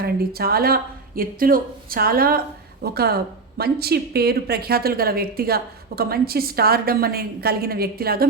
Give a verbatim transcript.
రండి చాలా ఎత్తులో చాలా ఒక మంచి పేరు ప్రఖ్యాతులు గల వ్యక్తిగా, ఒక మంచి స్టార్డమ్ అనే కలిగిన వ్యక్తిలాగా